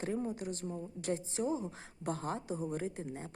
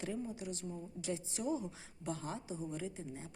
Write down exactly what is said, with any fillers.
підтримувати розмову. Для цього багато говорити не потрібно.